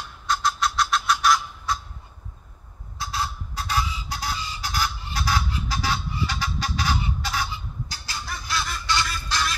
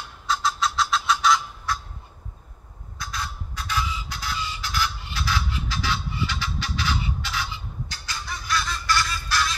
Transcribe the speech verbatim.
(no speech)